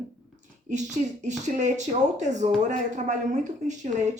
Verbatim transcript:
estilete ou tesoura. Eu trabalho muito com estilete